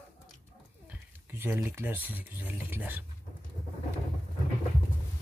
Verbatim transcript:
Güzellikler sizi güzellikler.